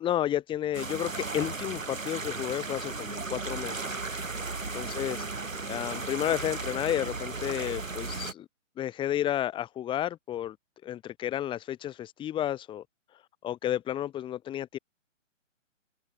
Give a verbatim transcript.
No, ya tiene yo creo que el último partido que jugué fue hace como cuatro meses. Entonces, am, primero dejé de entrenar y de repente, pues, dejé de ir a a jugar por entre que eran las fechas festivas o o que de plano, pues, no tenía tie